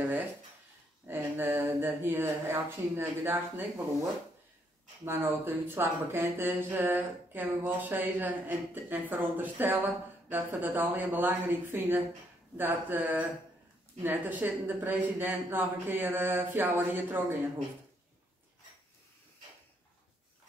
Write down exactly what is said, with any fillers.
geweest. En uh, dat hier elk zien uh, gedacht en ik wel hoor. Maar nou de uitslag bekend is, uh, kunnen we wel zeggen en, en veronderstellen dat we dat alleen belangrijk vinden dat uh, net de zittende president nog een keer uh, vier jaar hier terug in hoeft.